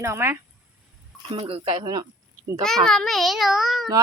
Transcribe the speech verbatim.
น้องมามันเกิดไก่เฮ้ยเนาะกินกับผักแม่ไม่เนาะ